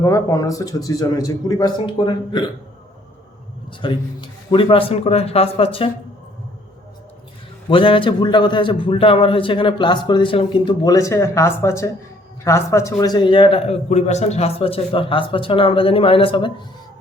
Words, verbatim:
ক্রমে পনেরোশো ছত্রিশ জন হয়েছে, কুড়ি পার্সেন্ট করে সরি কুড়ি পার্সেন্ট করে হ্রাস পাচ্ছে। বোঝা গেছে ভুলটা কোথায় আছে, ভুলটা আমার হয়েছে এখানে প্লাস করে দিয়েছিলাম কিন্তু বলেছে হ্রাস পাচ্ছে, হ্রাস পাচ্ছে বলেছে এই জায়গাটা কুড়ি পার্সেন্ট হ্রাস পাচ্ছে, তো হ্রাস পাচ্ছে না আমরা জানি মাইনাস হবে।